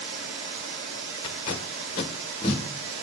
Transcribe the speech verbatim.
(no speech)